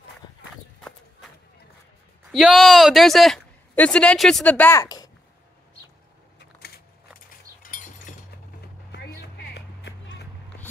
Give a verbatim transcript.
Yo, there's a there's an entrance to the back. Are you okay?